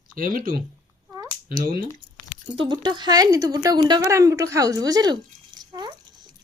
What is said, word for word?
एमिटू नौनु तू बुट खाएनी तू बुट गुंडा कर हम बुट खाऊ बुझिलु